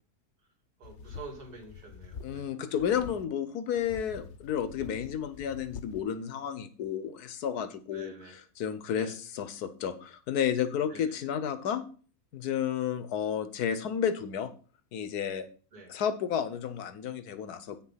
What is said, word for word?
어 무서운 선배님이셨네요. 음 그쵸. 왜냐면 뭐 후배를 어떻게 매니지먼트 해야 되는지도 모르는 상황이고 했어 가지고 네네. 좀 그랬었었죠. 근데 이제 그렇게 네네. 지나다가 좀 어 제 선배 두 명이 이제 네. 사업부가 어느 정도 안정이 되고 나서